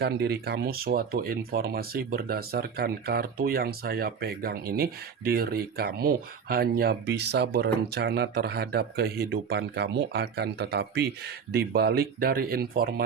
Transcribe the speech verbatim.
diri kamu suatu informasi berdasarkan kartu yang saya pegang ini. Diri kamu hanya bisa berencana terhadap kehidupan kamu, akan tetapi dibalik dari informasi